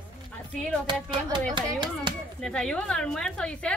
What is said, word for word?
Así los tres tiempos de desayuno, desayuno, almuerzo y cena.